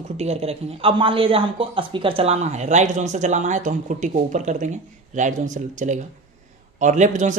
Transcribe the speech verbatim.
खुट्टी करके रखेंगे। अब मान लीजिए हमको स्पीकर चलाना है, राइट जोन से चलाना है तो हम खुट्टी को ऊपर कर देंगे, राइट जोन से चलेगा, और लेफ्ट जोन से